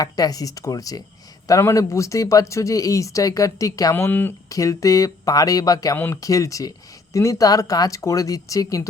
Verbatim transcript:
একটা অ্যাসিস্ট করছে। তার মানে বুঝতেই পারছো যে এই স্ট্রাইকারটি কেমন খেলতে পারে বা কেমন খেলছে। তিনি তার কাজ করে দিচ্ছে, কিন্তু